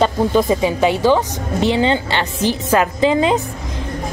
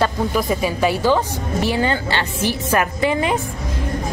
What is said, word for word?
punto setenta y dos. Vienen así sartenes